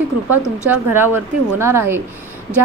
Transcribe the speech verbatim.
कृपा तुमच्या घरावरती होणार आहे.